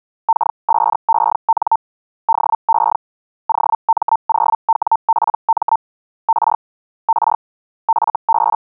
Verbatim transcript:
(no speech)